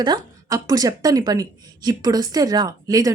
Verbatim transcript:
కదా, అప్పుడు చెప్తా నీ పని. ఇప్పుడు వస్తే రా, లేదంటే